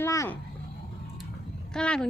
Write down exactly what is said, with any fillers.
ล่างข้างล่างตรง